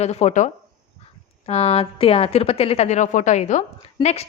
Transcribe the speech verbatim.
Photo ತಿರುಪತಿಯಲ್ಲಿ ತಂದಿರೋ photo ಇದು. Next